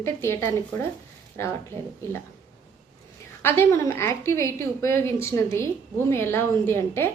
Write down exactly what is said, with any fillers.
అంటే తీయటానికి కూడా రావట్లేదు ఇలా. అదే మనం యాక్టివ్ ఎయిటీ ఉపయోగించినది భూమి ఎలా ఉంది అంటే